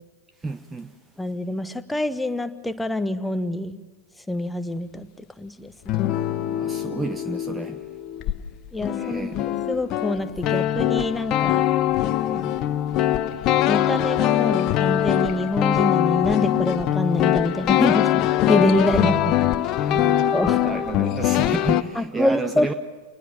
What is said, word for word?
うんうん。感じで、まあ、社会人になってから日本に住み始めたって感じですね。あ、すごいですね、それ。いや、そんえなにすごくもなくて、逆になんか、見た目がもう完全に日本人なのになんでこれわかんないんだみたいなレベルだよ。ー、はいはい。あ、こいつ、あ、こいつ、いや、でもそれは